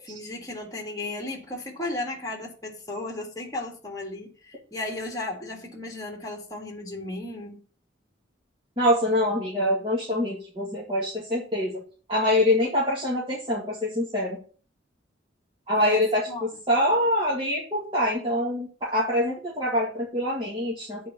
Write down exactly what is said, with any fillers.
fingir que não tem ninguém ali, porque eu fico olhando a cara das pessoas, eu sei que elas estão ali, e aí eu já, já fico imaginando que elas estão rindo de mim. Nossa, não, amiga, elas não estão rindo de você, pode ter certeza. A maioria nem tá prestando atenção, pra ser sincera. A maioria tá, tipo, só ali por tá. Então, apresenta o trabalho tranquilamente, não fica